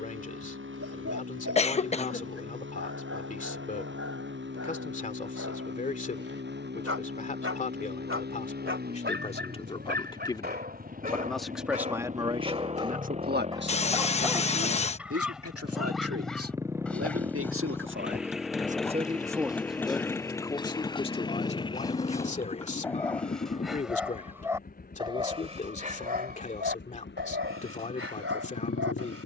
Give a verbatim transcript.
ranges, and the mountains are quite impassable in other parts by beasts of burden. The customs house officers were very civil, which was perhaps partly owing to the passport which the President of the Republic had given me, but I must express my admiration for the natural politeness of the These were petrified trees, eleven being silicified, and from thirty to forty converted into coarsely crystallised white calcareous spar. The view was grand. To the westward there was a fine chaos of mountains, divided by profound ravines.